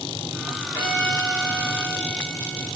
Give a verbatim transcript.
(no speech)